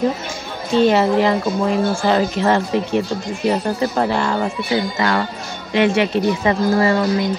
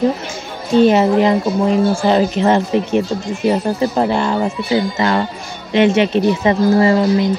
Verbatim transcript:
Y Adrián, como él no sabe quedarse quieto, preciosa, se paraba, se sentaba. Él ya quería estar nuevamente